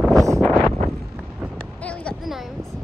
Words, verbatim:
And we got the gnomes.